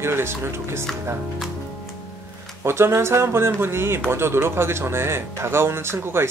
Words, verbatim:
용기를 내시면 좋겠습니다. 어쩌면 사연 보낸 분이 먼저 노력하기 전에 다가오는 친구가